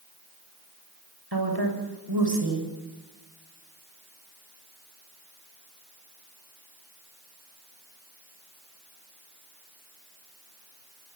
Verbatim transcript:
However, we'll see.